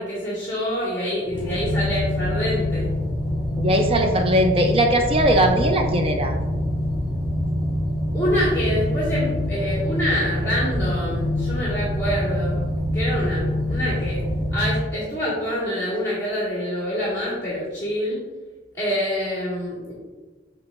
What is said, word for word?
qué sé yo, y ahí, y ahí sale Ferlente. Y ahí sale Ferlente. ¿Y la que hacía de Gabriela quién era? Una que después, eh, una random, yo no recuerdo, que era una, una que ah, estuvo actuando en alguna que otra telenovela más, pero chill. Eh,